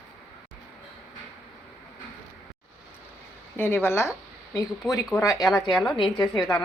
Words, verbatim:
నేను ఇవాళ మీకు పూరి కూర ఎలా చేయాలో నేను చేసే విధానం